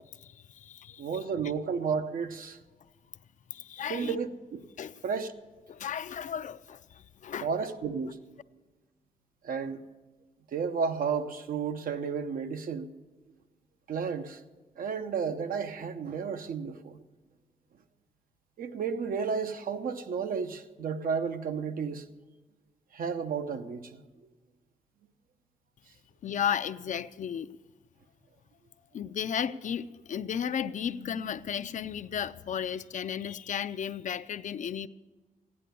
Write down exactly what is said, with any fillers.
Was the local markets filled with fresh forest produce, and there were herbs, fruits, and even medicine plants, and uh, that I had never seen before. It made me realize how much knowledge the tribal communities have about the nature. Yeah, exactly. They have keep, they have a deep con- connection with the forest and understand them better than any